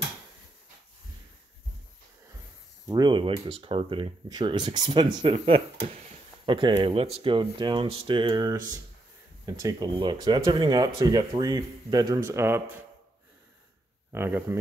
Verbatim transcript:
Really like this carpeting. I'm sure it was expensive. Okay, let's go downstairs and take a look. So that's everything up. So we got three bedrooms up. I uh, got the